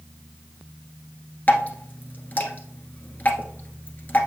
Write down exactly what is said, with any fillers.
(no speech)